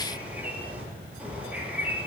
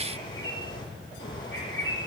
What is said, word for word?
(no speech)